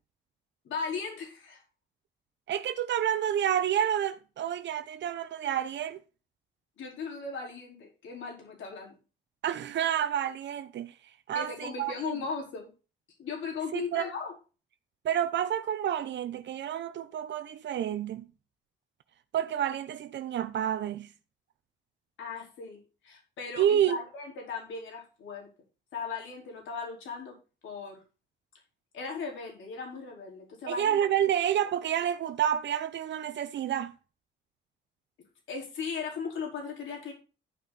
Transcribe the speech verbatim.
Valiente. Es que tú estás hablando de Ariel o de... Oye, ya te estoy hablando de Ariel. Yo te hablo de Valiente. Qué mal tú me estás hablando. Ajá, Valiente. Ah, que te sí, convirtió en un oso. Yo, pero con sí, pero, pero pasa con Valiente, que yo lo noto un poco diferente. Porque Valiente sí tenía padres. Ah, sí. Pero y... Valiente también era fuerte. O sea, Valiente no estaba luchando por... Era rebelde, ella era muy rebelde. Entonces, ella Valiente... era rebelde ella porque ella le gustaba, pero ella no tenía una necesidad. Eh, sí, era como que los padres querían que